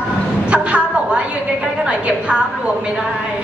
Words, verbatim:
ช่างภาพบอกว่ายืนใกล้ๆกันหน่อยเก็บภาพรวมไม่ได้